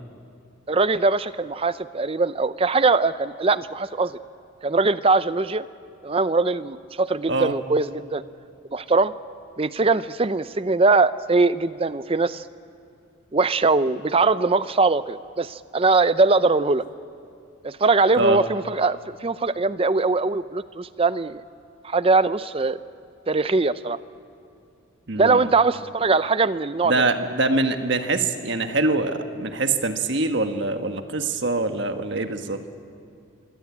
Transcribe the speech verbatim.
الراجل ده باشا كان محاسب تقريبا او كان حاجه كان لا مش محاسب قصدي كان راجل بتاع جيولوجيا تمام وراجل شاطر جدا أوه. وكويس جدا ومحترم بيتسجن في سجن السجن ده سيء جدا وفي ناس وحشه وبيتعرض لمواقف صعبه وكده بس انا ده اللي اقدر اقوله لك اتفرج عليه أوه. وهو في مفاجاه في مفاجاه جامده قوي قوي قوي وبلوت تويست يعني حاجه يعني بص تاريخيه بصراحه ده لو انت عاوز تتفرج على حاجه من النوع ده ده ده من بنحس يعني حلو من حيث تمثيل ولا ولا قصه ولا ولا ايه بالظبط؟